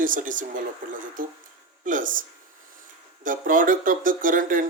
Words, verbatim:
साठी सिम्बॉल वापरला जातो plus the product of the current and